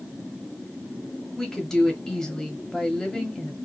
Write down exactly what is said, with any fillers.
We could do it easily by living in a